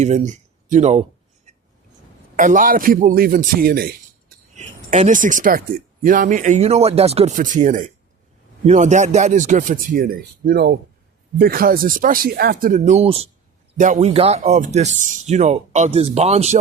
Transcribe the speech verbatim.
even, you know, a lot of people leaving T N A. And it's expected. You know what I mean? And you know what? That's good for T N A. You know, that that is good for T N A. You know, because especially after the news that we got of this, you know, of this bombshell